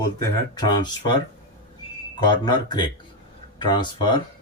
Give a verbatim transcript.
बोलते हैं transfer corner crack, transfer